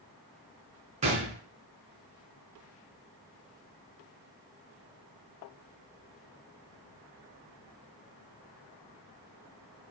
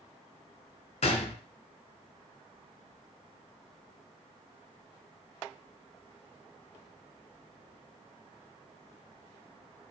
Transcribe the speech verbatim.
(no speech)